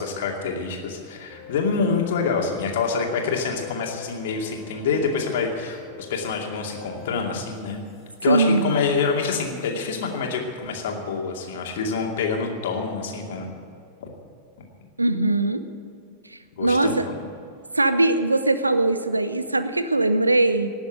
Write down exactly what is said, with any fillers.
essas características. Mas é muito legal, assim, aquela série que vai crescendo, você começa assim meio sem entender, depois você vai, os personagens vão se encontrando, assim, né? Que eu acho que comédia, geralmente, assim, é difícil uma comédia começar boa, assim, eu acho que eles vão pegando o tom, assim, com... Uhum. Gostando. Nossa, sabe, você falou isso daí, sabe o que eu lembrei?